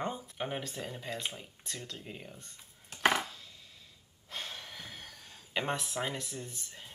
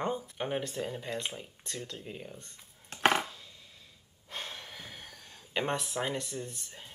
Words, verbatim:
I noticed it in the past like two or three videos. And my sinuses